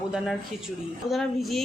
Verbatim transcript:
সাবুদানার খিচুড়ি, সাবুদানা ভিজিয়ে